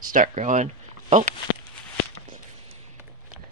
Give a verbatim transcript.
start growing. Oh.